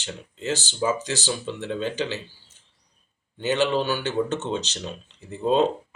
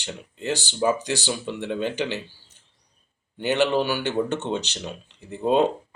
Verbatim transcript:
వచ్చెను. యేసు బాప్తిసం పొందిన వెంటనే నీళ్లలో నుండి ఒడ్డుకు వచ్చెను. ఇదిగో